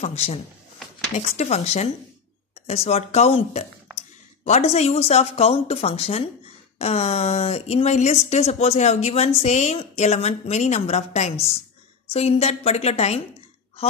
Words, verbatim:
function. Next function is what? Count. What is the use of count function? Uh, in my list, suppose I have given same element many number of times. So in that particular time, how